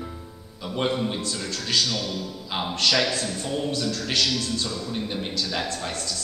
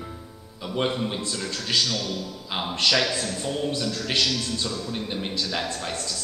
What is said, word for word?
working with sort of traditional um, shapes and forms and traditions and sort of putting them into that space to